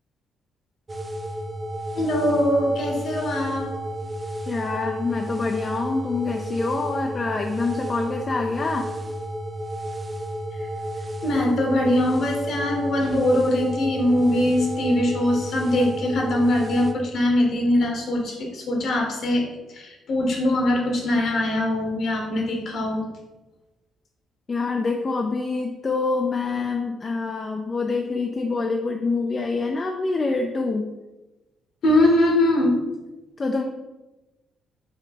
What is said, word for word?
Hello. कैसे हो आप? यार मैं तो बढ़िया हूँ। तुम कैसी हो? और एकदम से कॉल कैसे आ गया? मैं तो बढ़िया हूँ, बस यार बहुत बोर हो रही थी। मूवीज टीवी शोज सब देख के खत्म कर दिया, कुछ नया मिल ही नहीं रहा। सोच सोचा आपसे पूछ लूं अगर कुछ नया आया हो या आपने देखा हो। यार देखो, अभी तो मैं अ, वो देख रही थी। बॉलीवुड मूवी आई है ना अपनी, रेड टू। हम्म हम्म हम्म। तो तुम